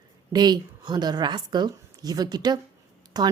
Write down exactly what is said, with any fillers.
டேய், அந்த ராஸ்கல் இவகிட்ட